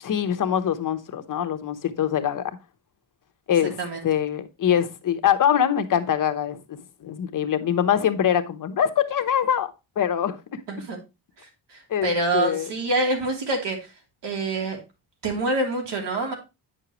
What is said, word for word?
sí, somos los monstruos, ¿no? Los monstruitos de Gaga. Exactamente. Este, y es, y, ah, bueno, a mí me encanta Gaga, es, es, es increíble. Mi mamá siempre era como, no escuches eso, pero... Pero este, sí, es música que eh, te mueve mucho, ¿no?